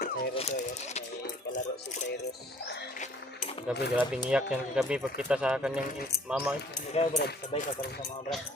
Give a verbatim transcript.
Cyrus o yun. May kalaro si Cyrus. Gabi, grabe ngiyak yan kagabi pag kita sa kanyang mama. Ikaw Brad, sabay ka karoon sa mga Brad.